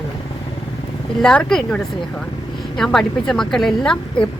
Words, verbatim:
എല്ലാവർക്കും എന്നോട് സ്നേഹമാണ്. ഞാൻ പഠിപ്പിച്ച മക്കളെല്ലാം